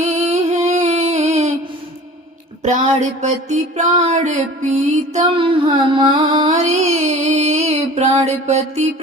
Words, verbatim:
प्राणपति प्राण प्रीतम हमारे, प्राणपति